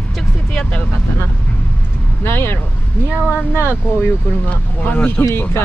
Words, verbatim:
直接やったらよかったな。なんやろ似合わんなこういう車。ファミリーカー